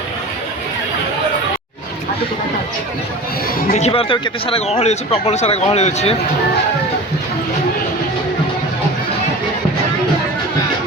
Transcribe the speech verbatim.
देखिए केते सारा गहली अच्छे प्रबल सारा गहली अच्छे।